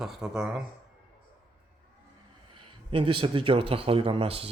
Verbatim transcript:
taxtadan. İndi isə digər otaqları ilə mən sizi